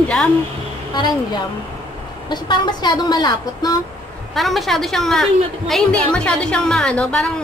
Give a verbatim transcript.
Jam. Parang jam. Mas parang masyadong malapot, no? Parang masyado siyang ma... Ay, hindi. Masyado siyang maano. Parang